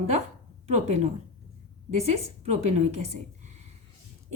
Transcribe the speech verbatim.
the propanol. This is propanoic acid.